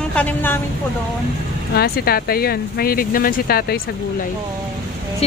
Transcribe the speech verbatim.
Ang tanim namin po doon. Ah, si tatay yun. Mahilig naman si tatay sa gulay. Oo.